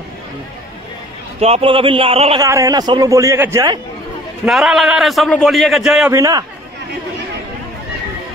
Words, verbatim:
तो आप लोग अभी नारा लगा रहे हैं ना, सब लोग बोलिएगा जय। नारा लगा रहे हैं सब लोग, बोलिएगा जय अभी ना।